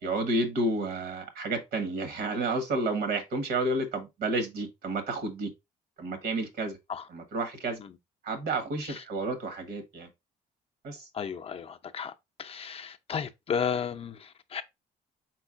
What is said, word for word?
يقعدوا يدّوا آه، حاجات تانية، يعني أنا أصلًا لو ما ريّحتهمش هيقعد يقول لي طب بلاش دي، طب ما تاخد دي، طب ما تعمل كذا، طب صح. ما تروح كذا، إمم. هابدأ أخش في حوارات وحاجات يعني، بس. أيوه، أيوه عندك حق. طيب آمم